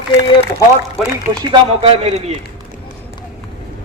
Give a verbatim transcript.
कि ये बहुत बड़ी खुशी का मौका है मेरे लिए